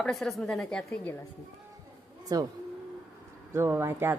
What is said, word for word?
આપણે સરસ મજાના ચાર થઈ ગયેલા છે. જો જો આ ચાર